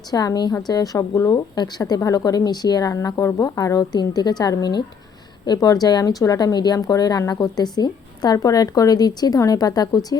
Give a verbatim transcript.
আচ্ছা আমি হচ্ছে সবগুলো একসাথে ভালো করে মিশিয়ে রান্না করব আরও তিন থেকে চার মিনিট। এই পর্যায়ে আমি চুলাটা মিডিয়াম করে রান্না করতেছি। তারপর অ্যাড করে দিচ্ছি ধনেপাতা কুচি